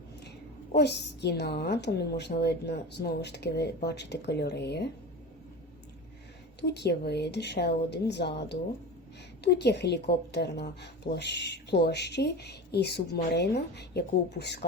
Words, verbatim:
Ось стіна, там не можна видно, знову ж таки, бачити кольори. Тут є вид, ще один ззаду. Тут є гелікоптер на площі і субмарина, яку опускають.